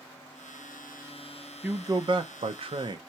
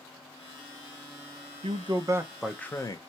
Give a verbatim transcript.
You go back by train.